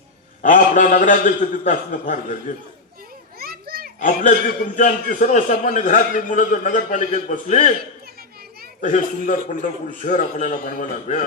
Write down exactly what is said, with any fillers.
आपला नगराध्यक्ष तिथं असणं फार गरजेचं. आपल्यातली तुमच्या आमची सर्वसामान्य घरातली मुलं जर नगरपालिकेत बसली तर हे सुंदर पंढरपूर शहर आपल्याला बनवायला वेळ